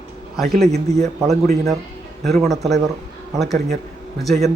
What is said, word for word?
அகில இந்திய பழங்குடியினர் நிறுவன தலைவர் வழக்கறிஞர் விஜயன்